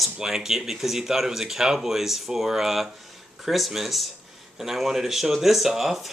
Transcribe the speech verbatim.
blanket because he thought it was a Cowboys for uh, Christmas, and I wanted to show this off.